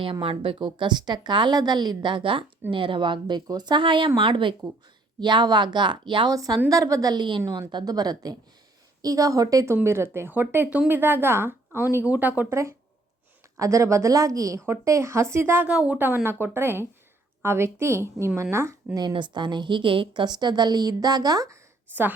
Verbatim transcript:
ಸಹಾಯ ಮಾಡಬೇಕು. ಕಷ್ಟ ಕಾಲದಲ್ಲಿದ್ದಾಗ ನೆರವಾಗಬೇಕು, ಸಹಾಯ ಮಾಡಬೇಕು. ಯಾವಾಗ, ಯಾವ ಸಂದರ್ಭದಲ್ಲಿ ಎನ್ನುವಂಥದ್ದು ಬರುತ್ತೆ. ಈಗ ಹೊಟ್ಟೆ ತುಂಬಿರುತ್ತೆ, ಹೊಟ್ಟೆ ತುಂಬಿದಾಗ ಅವನಿಗೆ ಊಟ ಕೊಟ್ಟರೆ, ಅದರ ಬದಲಾಗಿ ಹೊಟ್ಟೆ ಹಸಿದಾಗ ಊಟವನ್ನು ಕೊಟ್ಟರೆ ಆ ವ್ಯಕ್ತಿ ನಿಮ್ಮನ್ನು ನೆನೆಸ್ತಾನೆ. ಹೀಗೆ ಕಷ್ಟದಲ್ಲಿ ಇದ್ದಾಗ ಸಹ